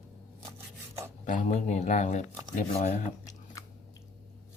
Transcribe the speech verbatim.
ปลาหมึกนี่ล้างเรียบร้อยแล้วครับ